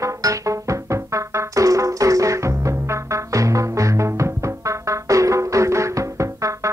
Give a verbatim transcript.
(no speech)